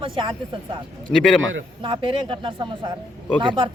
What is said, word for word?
శాంతి sir. నీ పేరేమా? నా పేరేం కట్టినారు సార్.